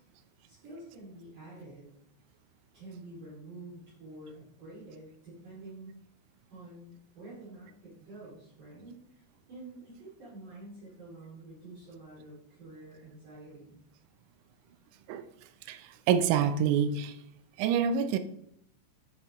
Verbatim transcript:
Scales can be added, can be removed or upgraded depending on where the market goes, right? And I think that mindset alone reduces a lot of career anxiety. Exactly. And you know what?